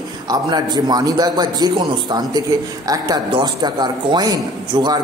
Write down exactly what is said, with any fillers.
আপনার যে money bag বা যে কোনো স্থান থেকে একটা দশ টাকার কয়েন জোগাড়